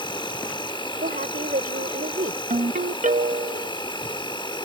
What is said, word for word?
We'll have the original in a week.